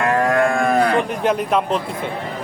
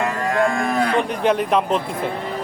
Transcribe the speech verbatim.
চল্লিশ বিয়াল্লিশ দাম বলতেছে।